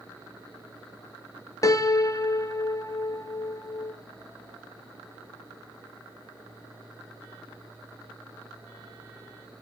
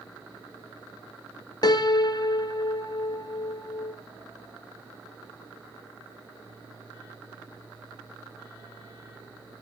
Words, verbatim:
(no speech)